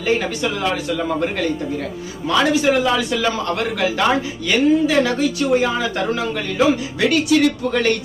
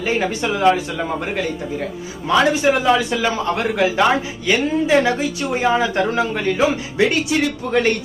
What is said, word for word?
நபி ஸல்லல்லாஹு அலைஹி வஸல்லம் அவர்களை தவிர மாநபி ஸல்லல்லாஹு அலைஹி வஸல்லம் அவர்கள் தான் எந்த நகைச்சுவையான தருணங்களிலும் வெடிச்சிரிப்புகளை